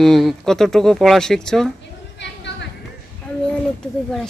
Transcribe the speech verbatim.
কতটুকু পড়া শিখছো? আমি অনেকটুকুই পড়া